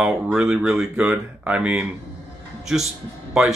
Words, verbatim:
Really, really good. I mean, just by